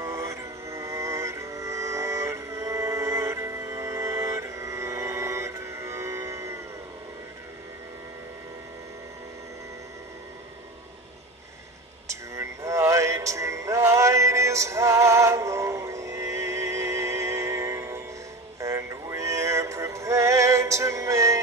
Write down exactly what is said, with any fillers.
Tonight, tonight is Halloween, and we're prepared to make